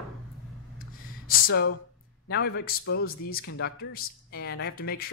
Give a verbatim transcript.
So now we've exposed these conductors, and I have to make sure